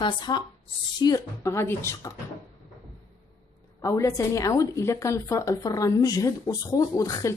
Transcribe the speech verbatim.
قاصحه السير غادي تشقق. اولا ثاني عاود الا كان الفران مجهد وسخون ودخلت